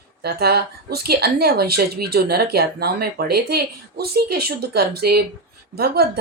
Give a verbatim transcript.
तथा उसके अन्य वंशज भी जो नरक यातनाओं में पड़े थे, उसी के शुद्ध कर्म से भगवत